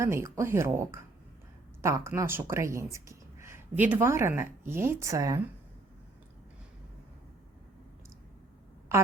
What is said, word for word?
огірок, так, наш український, відварене яйце,